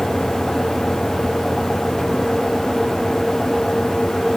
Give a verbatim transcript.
(no speech)